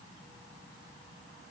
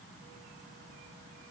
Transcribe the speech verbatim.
(no speech)